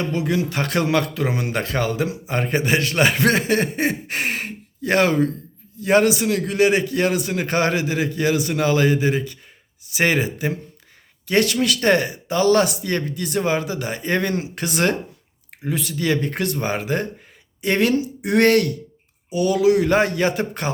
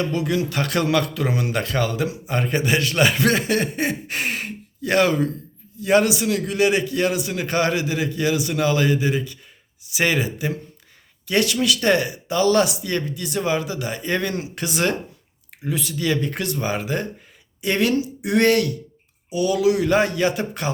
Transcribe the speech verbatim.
Bugün takılmak durumunda kaldım arkadaşlar. Ya yarısını gülerek, yarısını kahrederek, yarısını alay ederek seyrettim. Geçmişte Dallas diye bir dizi vardı da evin kızı, Lucy diye bir kız vardı. Evin üvey oğluyla yatıp kaldı.